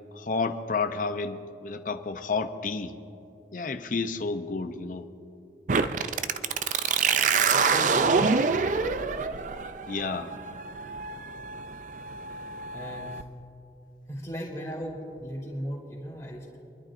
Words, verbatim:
hot paratha with with a cup of hot tea. Yeah, it feels so good, you know. Yeah, And it's like when I was little more kid, you know, I used to